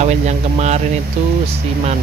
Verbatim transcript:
Kawin yang kemarin itu si Man